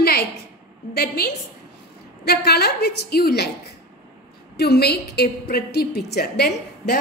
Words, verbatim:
like. That means the color which you like to make a pretty picture. Then the